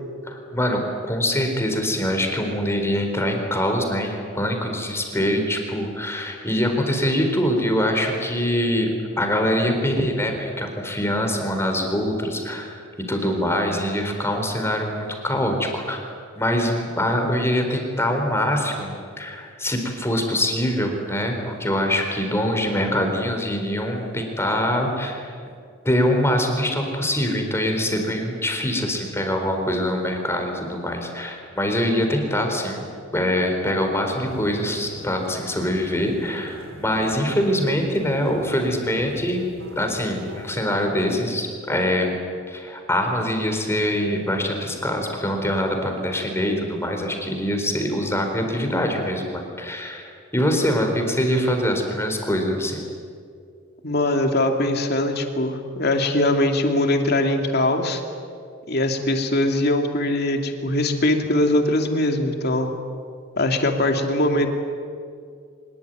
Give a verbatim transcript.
Mano, com certeza, assim, eu acho que o mundo iria entrar em caos, né? Em pânico, desespero, e, tipo, ia acontecer de tudo. E eu acho que a galera ia perder, né? Meio que a confiança uma nas outras e tudo mais. E ia ficar um cenário muito caótico. Mas ah, eu iria tentar ao máximo, se fosse possível, né? Porque eu acho que donos de mercadinhos iriam tentar ter o máximo de estoque possível. Então ia ser bem difícil, assim, pegar alguma coisa no mercado e tudo mais. Mas eu ia tentar, sim, é, pegar o máximo de coisas para conseguir sobreviver. Mas infelizmente, né, ou felizmente, assim, um cenário desses, é, armas iria ser bastante escasso, porque eu não tenho nada para me defender e tudo mais. Acho que iria ser usar a criatividade mesmo, mano. E você, mano, o que que você iria fazer as primeiras coisas, assim? Mano, eu tava pensando, tipo, eu acho que realmente o mundo entraria em caos e as pessoas iam perder, tipo, respeito pelas outras mesmo. Então, acho que a partir do momento